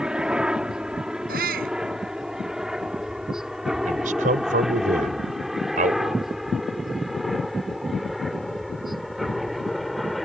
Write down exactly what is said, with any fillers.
It's come from within. Out.